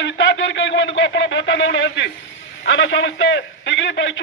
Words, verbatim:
विद्यार्थी गोपन भत्ता नौना आम समस्ते डिग्री पाई